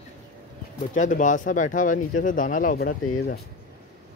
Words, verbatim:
बच्चा दबाद सा बैठा हुआ है, नीचे से दाना लाओ, बड़ा तेज़ है।